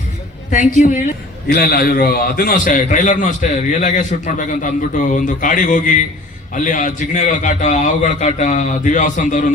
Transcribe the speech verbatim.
Thank you. ಹೇಳಿ. ಇಲ್ಲ ಇಲ್ಲ ಇವರು ಅದನ್ನು ಅಷ್ಟೇ, ಟ್ರೈಲರ್ನು ಅಷ್ಟೇ ರಿಯಲ್ ಆಗೇ ಶೂಟ್ ಮಾಡ್ಬೇಕಂತ ಅಂದ್ಬಿಟ್ಟು ಒಂದು ಕಾಡಿಗೆ ಹೋಗಿ ಅಲ್ಲಿ ಆ ಜಿಗ್ನೆಗಳ ಕಾಟ, ಹಾವುಗಳ ಕಾಟ, ದಿವ್ಯ ವಸಂತ್ ಅವರು